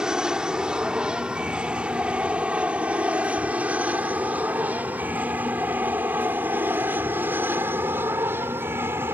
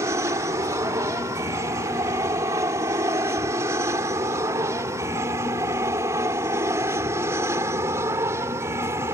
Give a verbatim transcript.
(no speech)